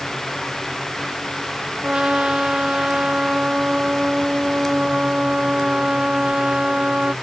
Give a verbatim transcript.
(no speech)